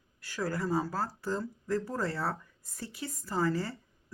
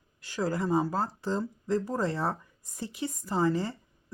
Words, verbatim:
Şöyle hemen battım ve buraya sekiz tane